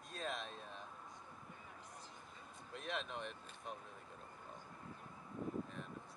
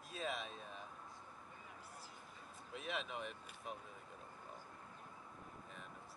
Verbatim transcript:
Yeah, yeah. But yeah, no, it, it felt really good overall. And it was